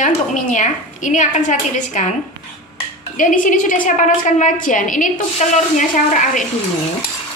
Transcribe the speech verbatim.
Untuk minyak, ini akan saya tiriskan. Dan di sini sudah saya panaskan wajan. Ini untuk telurnya saya orak-arik dulu.